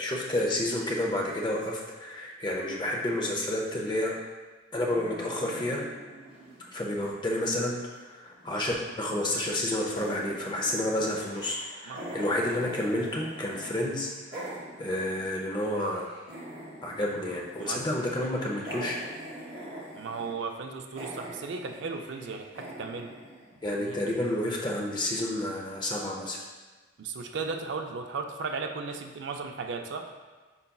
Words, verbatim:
شفت سيزون كده وبعد كده وقفت. يعني مش بحب المسلسلات اللي هي انا ببقى متأخر فيها، فبيبقى قدامي مثلا عشرة خمستاشر سيزون اتفرج عليه، فبحس ان انا بزهق في النص. الوحيد اللي انا كملته كان فريندز، آه لان هو عجبني يعني، وتصدق وده كمان ما كملتوش. ما هو فريندز اسطوري الصراحه، بس ليه كان حلو فريندز يعني حتى تكمله. يعني تقريبا وقفت عند السيزون آه، سبعة مثلا. بس المشكله دلوقتي حاولت لو تحاول تتفرج عليها كل الناس بت- معظم الحاجات صح؟